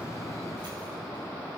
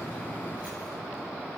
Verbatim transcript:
(no speech)